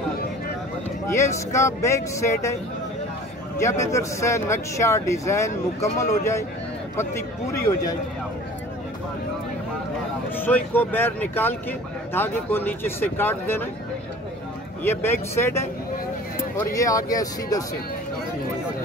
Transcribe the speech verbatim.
ये इसका back set है। जब इधर से नक्शा डिज़ाइन मुकम्मल हो जाए, पत्ती पूरी हो जाए, सुई को बाहर निकाल के धागे को नीचे से काट देना। ये बैक सेट है और ये आ गया सीधा सेट।